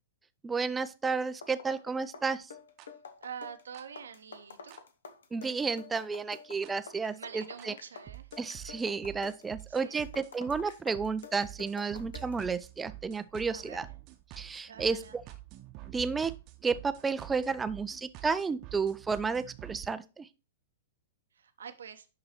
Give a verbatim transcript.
Buenas tardes, ¿qué tal? ¿Cómo estás? Ah, todo bien, ¿y tú? Bien, también aquí, gracias. Me alegro Este, mucho, ¿eh? sí, gracias. Oye, te tengo una pregunta, si no es mucha molestia, tenía curiosidad. Este, Háblala. dime, ¿qué papel juega la música en tu forma de expresarte? Ay, pues